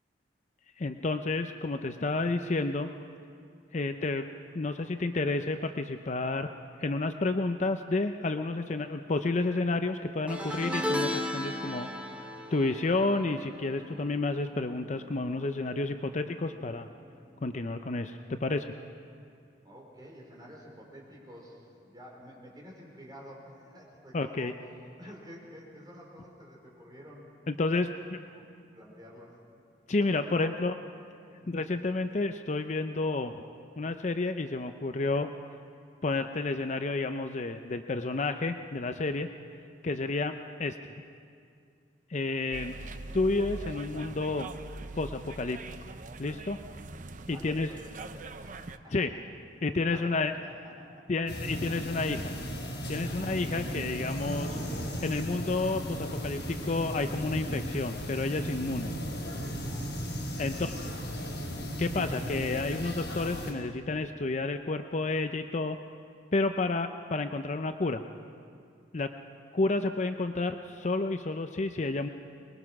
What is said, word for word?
Entonces, como te estaba diciendo, eh, te- no sé si te interese participar en unas preguntas de algunos escena- posibles escenarios que puedan ocurrir y tú me respondes como tu visión y si quieres tú también me haces preguntas como en unos escenarios hipotéticos para continuar con eso. ¿Te parece? Ok, escenarios hipotéticos. Ya me, me tienes intrigado. Estoy Ok. como, ¿qué, qué- qué son las cosas que se te ocurrieron Entonces, para como plantearlos? sí, mira, por ejemplo, recientemente estoy viendo una serie y se me ocurrió ponerte el escenario, digamos, de- del personaje de la serie, que sería este. Eh, tú vives en un mundo posapocalíptico, ¿listo? Y tienes, sí, y tienes una, tienes, y tienes una hija. Tienes una hija que, digamos, en el mundo posapocalíptico hay como una infección, pero ella es inmune. Entonces, ¿qué pasa? Que hay unos doctores que necesitan estudiar el cuerpo de ella y todo, pero para, para encontrar una cura. La cura se puede encontrar solo y solo sí si ella muere.